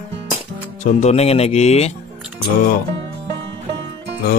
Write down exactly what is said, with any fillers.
Contone ngene iki. Lho. Lho.